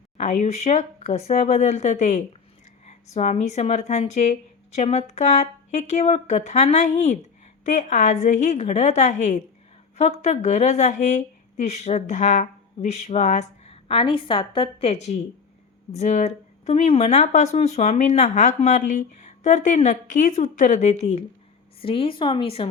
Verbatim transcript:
आयुष्य कसं बदलतं ते. स्वामी समर्थांचे चमत्कार हे केवळ कथा नाहीत, ते आजही घडत आहेत. फक्त गरज आहे ती श्रद्धा, विश्वास आणि सातत्याची. जर तुम्ही मनापासून स्वामींना हाक मारली तर ते नक्कीच उत्तर देतील. श्री स्वामी समर्थ.